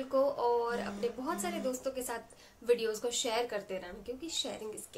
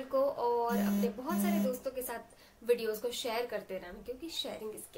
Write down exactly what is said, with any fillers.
को और अपने बहुत सारे दोस्तों के साथ वीडियोस को शेयर करते रहना, क्योंकि शेयरिंग इसके